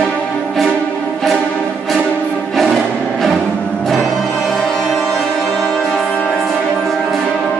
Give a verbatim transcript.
(no speech)